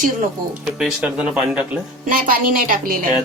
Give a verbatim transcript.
चिरू नको. पेस्ट करताना पाणी टाकलं नाही? पाणी नाही टाकलेलं.